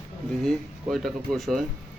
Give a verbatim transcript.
দেখি কয় টাকা পুরুষ হয়।